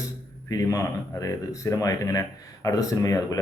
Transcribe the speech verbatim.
ഫിലിമാണ്. അതായത് സ്ഥിരമായിട്ട് ഇങ്ങനെ അടുത്ത സിനിമയും അതുപോലെ